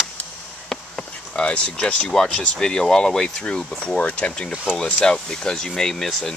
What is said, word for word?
I suggest you watch this video all the way through before attempting to pull this out, because you may miss an